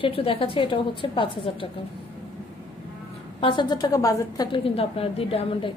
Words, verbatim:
একটু দেখাচ্ছে, এটাও হচ্ছে পাঁচ হাজার টাকা। পাঁচ হাজার টাকা বাজেট থাকলে কিন্তু আপনারা দি ডায়মন্ড